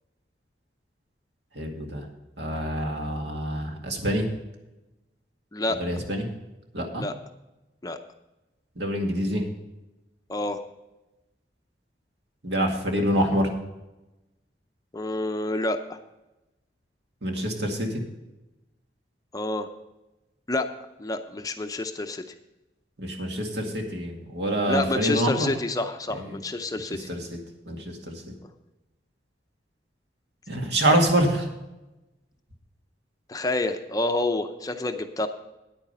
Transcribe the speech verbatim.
حلو ده. آه... اسباني؟ لا. دوري اسباني؟ لا. لا. لا. دوري انجليزي؟ اه. بيلعب في فريق لونه احمر؟ آه، لا. مانشستر سيتي؟ اه. لا لا مش مانشستر سيتي. مش مانشستر سيتي ولا لا فريق لونه مانشستر احمر؟ سيتي، صح صح إيه، مانشستر سيتي. مانشستر سيتي مانشستر سيتي. شعر اصفر؟ تخيل، اه هو شكلك جبتها.